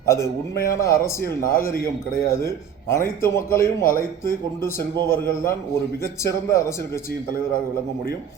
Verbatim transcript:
அது உண்மையான அரசியல் நாகரிகம் கிடையாது. அனைத்து மக்களையும் அழைத்து கொண்டு செல்பவர்கள் தான் ஒரு மிகச்சிறந்த அரசியல் கட்சியின் தலைவராக விளங்க முடியும்.